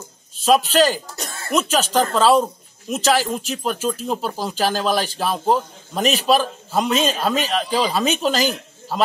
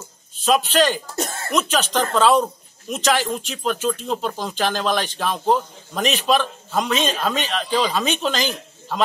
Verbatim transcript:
सबसे उच्च स्तर पर और ऊंचाई ऊंची पर चोटियों पर पहुंचाने वाला इस गांव को मनीष पर हम ही हम ही केवल हम ही को नहीं